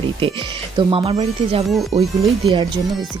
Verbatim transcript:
বাড়িতে। তো মামার বাড়িতে যাব ওইগুলোই দেওয়ার জন্য বেশি